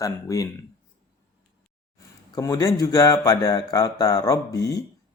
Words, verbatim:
tanwin. Kemudian juga pada kata Rabbi